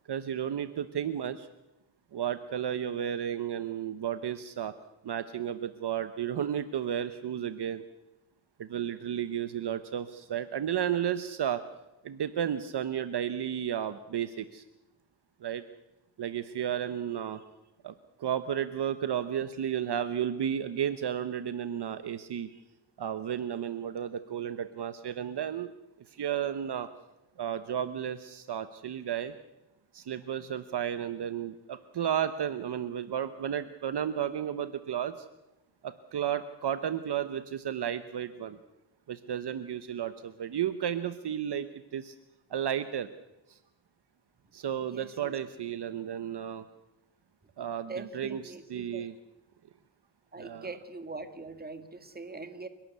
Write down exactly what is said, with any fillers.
because you don't need to think much what color you're wearing and what is uh, matching up with what. You don't need to wear shoes again. It will literally gives you lots of sweat until and unless uh, it depends on your daily uh, basics, right? Like if you are an uh, a corporate worker, obviously you'll have you'll be again surrounded in an uh, A C uh, wind. I mean, whatever the coolant atmosphere. And then if you're an uh, uh, jobless uh, chill guy, slippers are fine. And then a cloth. And I mean, with- what- when I when I'm talking about the cloths, a cloth cotton cloth which is a lightweight one, which doesn't gives you lots of weight. You kind of feel like it is a lighter, so that's Yes, what I yes, feel. And then uh, uh, the drinks, definitely, the Deepak. I uh, get you what you're trying to say, and yes,